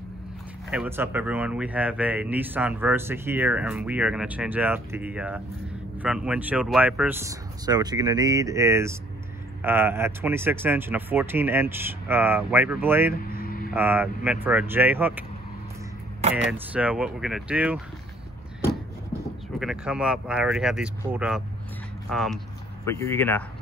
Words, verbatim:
Hey, what's up everyone? We have a Nissan Versa here and we are going to change out the uh, front windshield wipers. So what you're going to need is uh, a twenty-six inch and a fourteen inch uh, wiper blade uh, meant for a J-hook. And so what we're going to do is we're going to come up, I already have these pulled up, um, but you're going to